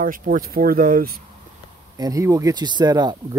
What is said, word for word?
Power Sports for those, and he will get you set up.